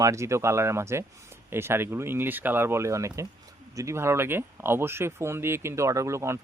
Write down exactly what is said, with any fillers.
মার্জিত কালারের মাঝে এই শাড়িগুলো, ইংলিশ কালার বলে অনেকে। যদি ভালো লাগে অবশ্যই ফোন দিয়ে কিন্তু অর্ডারগুলো কনফার্ম